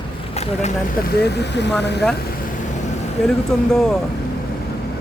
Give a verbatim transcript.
చూడండి ఎంత దేదీప్యమానంగా వెలుగుతుందో.